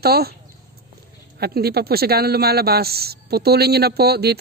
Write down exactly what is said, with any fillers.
ito at hindi pa po siya gano'ng lumalabas, putulin nyo na po dito